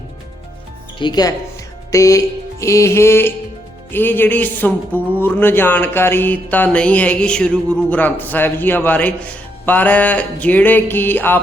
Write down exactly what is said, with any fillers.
ठीक है। तो ये ਇਹ ਜਿਹੜੀ ਸੰਪੂਰਨ ਜਾਣਕਾਰੀ ਤਾਂ ਨਹੀਂ ਹੈਗੀ ਸ਼੍ਰੀ ਗੁਰੂ ਗ੍ਰੰਥ ਸਾਹਿਬ ਜੀਆਂ ਬਾਰੇ, ਪਰ ਜਿਹੜੇ ਕਿ